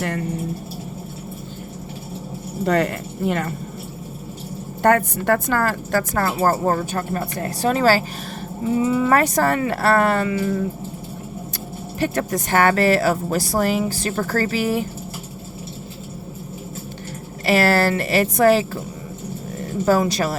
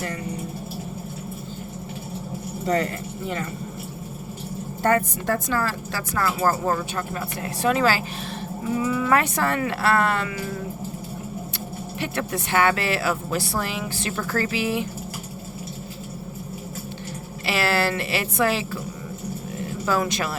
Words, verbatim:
and but you know, that's that's not that's not what what we're talking about today. So anyway, my son um picked up this habit of whistling super creepy, and it's like bone chilling.